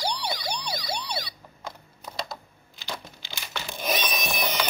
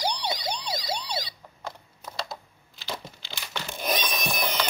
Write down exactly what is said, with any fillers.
(no speech)